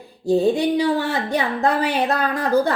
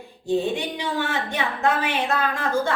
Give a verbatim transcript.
ഏതിനും ആദ്യന്തമേതാണതു